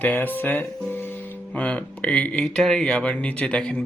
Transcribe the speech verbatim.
দেয়া আছে এইটারই আবার নিচে দেখেন